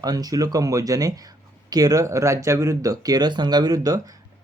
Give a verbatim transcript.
Anshul कंबोजने Kerala राज्याविरुद्ध Kerala संघाविरुद्ध